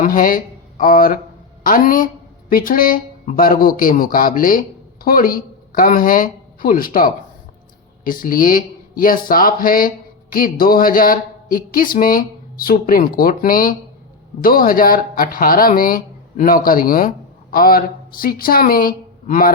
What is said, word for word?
है और अन्य पिछड़े वर्गों के मुकाबले थोड़ी कम है, फुल स्टॉप। इसलिए यह साफ है कि दो हज़ार इक्कीस में सुप्रीम कोर्ट ने दो हज़ार अठारह में नौकरियों और शिक्षा में